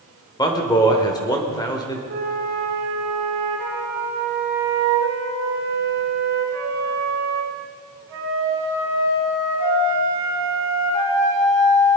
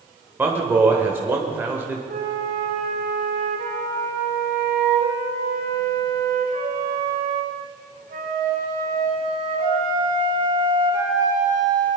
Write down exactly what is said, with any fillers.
Monteboa has one thousand